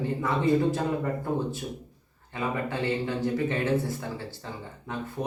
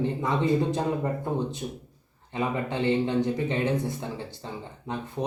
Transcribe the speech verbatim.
నాకు YouTube channel పెట్టడం వచ్చు, ఎలా పెట్టాలి ఏంటని చెప్పి గైడెన్స్ ఇస్తాను ఖచ్చితంగా. నాకు ఫోన్